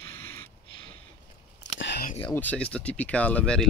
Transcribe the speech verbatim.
I would say it's the typical, very